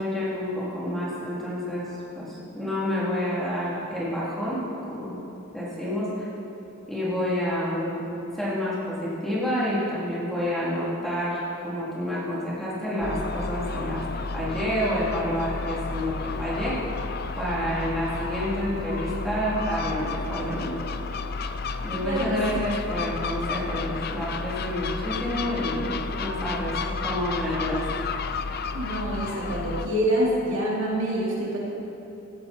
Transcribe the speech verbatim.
un poco más, entonces pues no me voy a dar el bajón, como decimos, y voy a ser más positiva y también voy a anotar, como tú me aconsejaste, las cosas en las que fallé o evaluar qué es lo que fallé para en la siguiente entrevista dar lo mejor de mí. Muchas gracias por el consejo, lo aprecio muchísimo y no sabes cómo me ayudas. No, cuando quieras, llámame, yo estoy